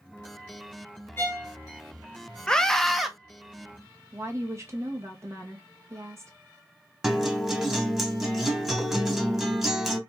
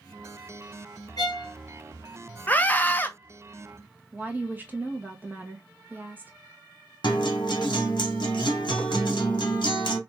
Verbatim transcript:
Ah! Why do you wish to know about the matter? He asked.